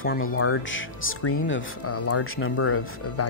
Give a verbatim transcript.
form a large screen of a large number of, of